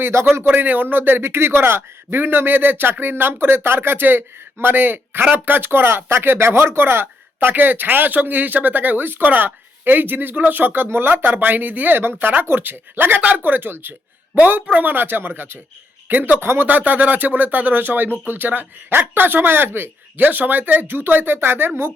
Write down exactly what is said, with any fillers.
দখল করে নিয়ে অন্যদের বিক্রি করা, বিভিন্ন মেয়েদের চাকরির নাম করে তার কাছে মানে খারাপ কাজ করা, তাকে ব্যবহার করা, তাকে ছায়াসঙ্গী হিসেবে তাকে উইশ করা, এই জিনিসগুলো শওকত মোল্লা তার বাহিনী দিয়ে এবং তারা করছে, লাগাতার করে চলছে। বহু প্রমাণ আছে আমার কাছে, কিন্তু ক্ষমতা তাদের আছে বলে তাদের হয়ে সবাই মুখ খুলছে না। একটা সময় আসবে যে সময়তে জুতোইতে তাদের মুখ